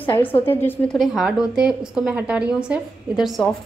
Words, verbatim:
sides होते हैं जिसमें थोड़े हार्ड होते हैं उसको मैं हटा रही हूँ, सिर्फ इधर सॉफ्ट